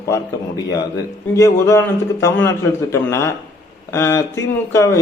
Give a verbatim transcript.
பார்க்க முடியாது. இங்கே உதாரணத்துக்கு தமிழ்நாட்டில் எடுத்துட்டோம்னா திமுகவை